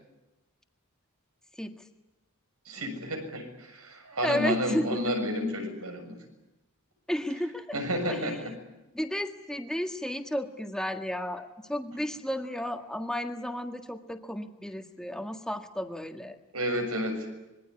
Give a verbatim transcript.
Sit. Sit. Hanım Evet. hanım, onlar benim çocuklarım. Bir de Sid'in şeyi çok güzel ya. Çok dışlanıyor ama aynı zamanda çok da komik birisi ama saf da böyle. Evet, evet.